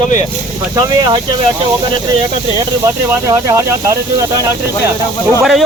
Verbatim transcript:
છવ્વીસ સત્યાવીસ અઠ્યાવીસ ઓગણત્રીસ એકત્રીસ એકત્રીસ બત્રીસ પાંત્રીસ સાડત્રીસ ત્રણ આઠત્રીસ